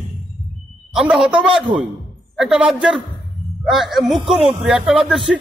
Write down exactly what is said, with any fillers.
আমরা হতবাক হই। একটা রাজ্যের মুখ্যমন্ত্রী, একটা রাজ্যের